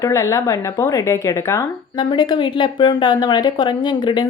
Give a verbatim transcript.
മറ്റുള്ള എല്ലാ ബണ്ണപ്പവും റെഡിയാക്കി എടുക്കാം. നമ്മുടെയൊക്കെ വീട്ടിൽ എപ്പോഴും ഉണ്ടാകുന്ന വളരെ കുറഞ്ഞ ഇൻഗ്രീഡിയൻസ്